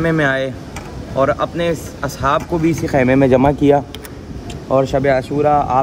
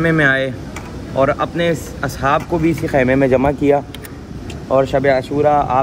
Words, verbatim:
खैमे में आए और अपने असहाब को भी इसी खैमे में जमा किया और शब आशूरा आप